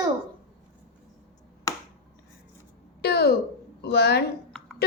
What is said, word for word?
two. Two. One.